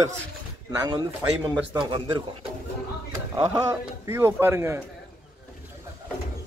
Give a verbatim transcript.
நாங்கள் வந்து five members தான் வந்திருக்கோம். ஆஹா வியூவை பாருங்க.